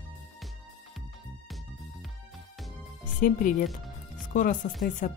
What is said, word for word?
Всем привет! Скоро состоится